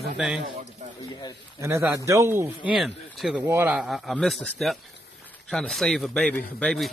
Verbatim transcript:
and things. And as I dove in to the water, I, I missed a step, trying to save a baby. A baby